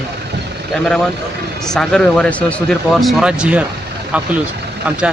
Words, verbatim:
Cameraman सागर व्यवहारेसह सुधीर पवार, स्वराज झेहर, अकलूज. आमच्या